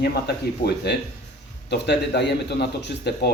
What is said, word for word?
nie ma takiej płyty, to wtedy dajemy to na to czyste pole.